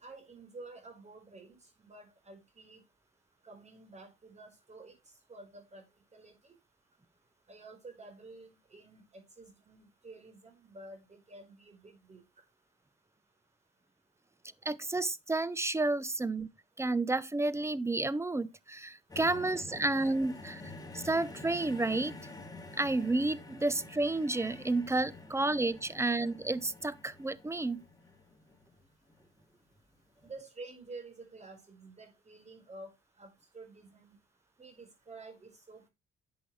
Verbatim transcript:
I enjoy a broad range, but I keep coming back to the Stoics for the practicality. I also dabble in existentialism, but they can be a bit weak. Existentialism can definitely be a mood. Camus and Sartre, right? I read The Stranger in col- college and it stuck with me. The Stranger is a classic. That feeling of absurdism he described is so